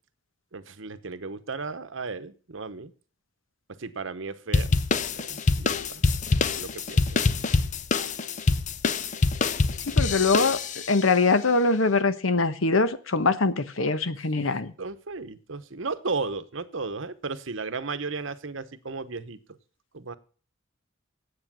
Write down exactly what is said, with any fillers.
Pues le tiene que gustar a, a él, no a mí. Pues si para mí es fea, lo que pienso. Sí, porque luego, en realidad, todos los bebés recién nacidos son bastante feos en general. Son feitos, sí. No todos, no todos, ¿eh? Pero sí, la gran mayoría nacen así como viejitos. Como...